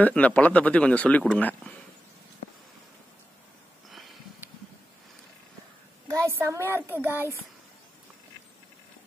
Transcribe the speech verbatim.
இந்த பழத்தை பத்தி கொஞ்சம் சொல்லி கொடுங்க. गाइस செம்மையா இருக்கு गाइस.